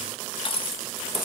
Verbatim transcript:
(no speech)